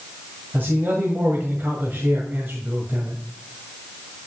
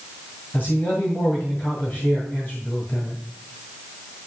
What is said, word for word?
"I see nothing more we can accomplish here," answered the lieutenant.